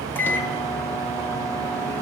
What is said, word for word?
(no speech)